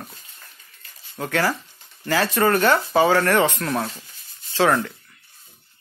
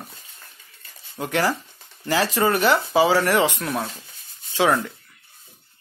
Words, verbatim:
ఓకేనా, న్యాచురల్ గా పవర్ అనేది వస్తుంది మనకు. చూడండి